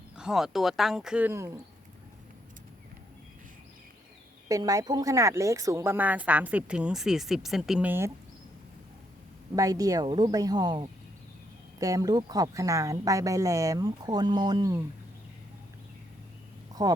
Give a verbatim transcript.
ห่อตัวตั้งขึ้นเป็นไม้พุ่มขนาดเล็กสูงประมาณ สามสิบถึงสี่สิบ เซนติเมตรใบเดี่ยวรูปใบหอกแกมรูปขอบขนานปลายใบแหลมโคนมนขอบ